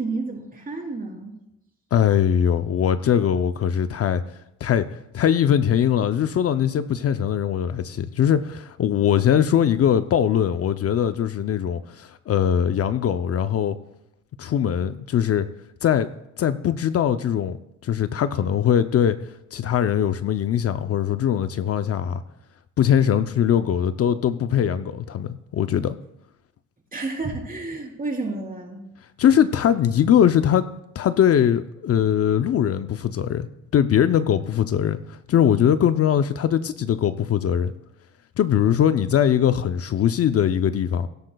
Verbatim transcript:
您怎么看呢？哎呦，我这个我可是太太太义愤填膺了。就说到那些不牵绳的人，我就来气。就是我先说一个暴论，我觉得就是那种呃养狗，然后出门就是在在不知道这种就是他可能会对其他人有什么影响，或者说这种的情况下啊，不牵绳出去遛狗的都都不配养狗。他们我觉得为什么呢？就是他一个是他他对呃路人不负责任，对别人的狗不负责任，就是我觉得更重要的是他对自己的狗不负责任。就比如说你在一个很熟悉的一个地方。